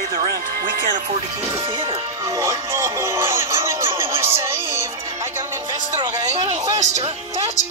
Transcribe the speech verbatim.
the rent. We can't afford to keep the theater. Oh, no. Well, you tell me we're saved. I got an investor, okay? An investor? That's